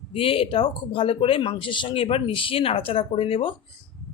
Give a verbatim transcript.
দিয়ে এটাও খুব ভালো করে মাংসের সঙ্গে এবার মিশিয়ে নাড়াচাড়া করে নেব।